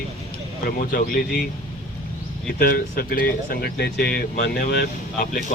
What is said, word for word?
प्रमोद चौगले जी, इतर सगळे संघटनेचे मान्यवर, आपले